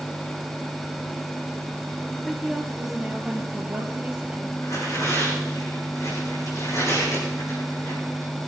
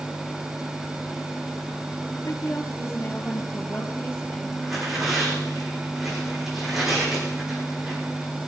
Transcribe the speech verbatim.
Pretty often may open for work listening.